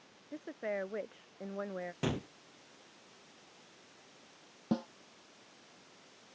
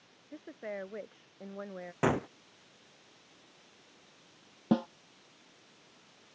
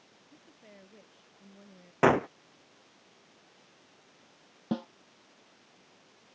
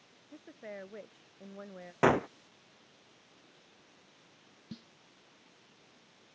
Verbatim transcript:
This affair which, in one way